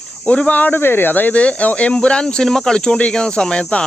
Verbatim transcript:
ഒരുപാട് പേര്, അതായത് എമ്പുരാൻ സിനിമ കളിച്ചുകൊണ്ടിരിക്കുന്ന സമയത്താണ്